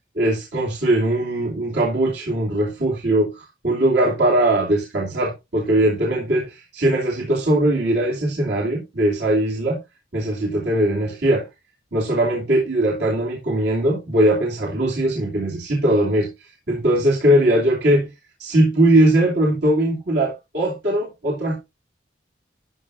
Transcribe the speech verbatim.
es construir un, un cambuche, un refugio, un lugar para descansar, porque evidentemente si necesito sobrevivir a ese escenario de esa isla, necesito tener energía. No solamente hidratándome y comiendo, voy a pensar lúcido, sino que necesito dormir. Entonces creería yo que si pudiese de pronto vincular otro, otra